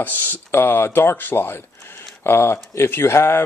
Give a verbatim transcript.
uh, dark slide. Uh, if you have